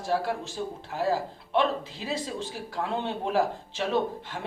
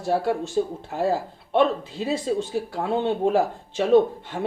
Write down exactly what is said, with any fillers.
जाकर उसे उठाया और धीरे से उसके कानों में बोला, चलो हमें